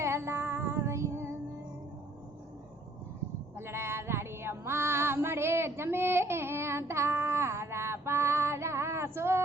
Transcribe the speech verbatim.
ભલડા રાડીએ માં મળે જમે ધારા પારા સો